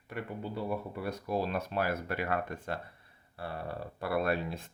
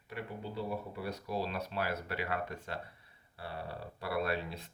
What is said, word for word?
При побудовах обов'язково у нас має зберігатися паралельність